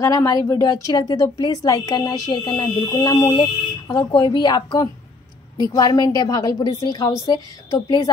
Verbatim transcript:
अगर हमारी वीडियो अच्छी लगती है तो प्लीज़ लाइक करना, शेयर करना बिल्कुल ना भूलें। अगर कोई भी आपका रिक्वायरमेंट है भागलपुरी सिल्क हाउस से तो प्लीज़